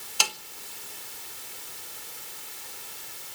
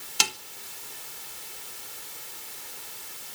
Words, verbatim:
(no speech)